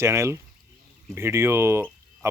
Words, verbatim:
channel video